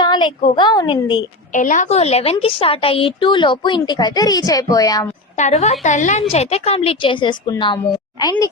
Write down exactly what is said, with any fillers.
చాలా ఎక్కువగా ఉన్నింది. ఎలాగో లెవెన్ కి స్టార్ట్ అయ్యి టూ లోపు ఇంటికైతే రీచ్ అయిపోయాము. తర్వాత లంచ్ అయితే కంప్లీట్ చేసేసుకున్నాము. అండ్